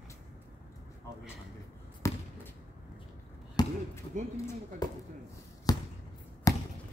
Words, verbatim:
아, 이거 안 돼. 이거 그건 튕기는 것까지 못하는